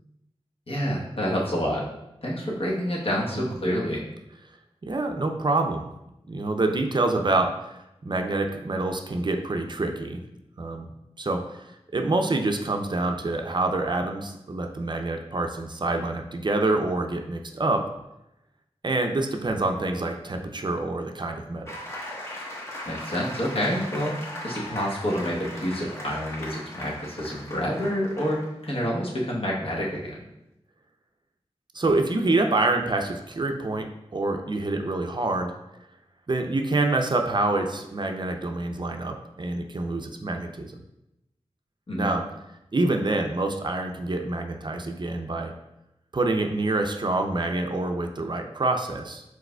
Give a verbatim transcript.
Yeah, that helps a lot. Thanks for breaking it down so clearly. Yeah, no problem. You know, the details about magnetic metals can get pretty tricky. Um, so it mostly just comes down to how their atoms let the magnetic parts inside line up together or get mixed up. And this depends on things like temperature or the kind of metal. Makes sense. Okay. Well, is it possible to make a piece of iron lose its magnetism forever, or can it always become magnetic again? So if you heat up iron past its Curie point or you hit it really hard, then you can mess up how its magnetic domains line up and it can lose its magnetism. Hmm. Now, even then, most iron can get magnetized again by putting it near a strong magnet or with the right process.